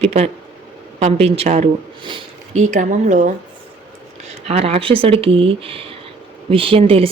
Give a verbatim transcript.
పంపించారు. ఈ క్రమంలో ఆ రాక్షసుడికి విషయం తెలిసి